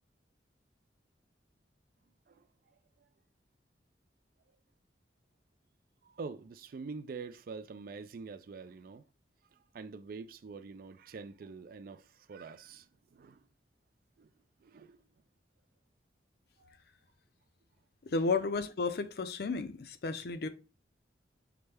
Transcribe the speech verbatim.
Oh, the swimming there felt amazing as well, you know, and the waves were, you know, gentle enough for us. The water was perfect for swimming, especially du-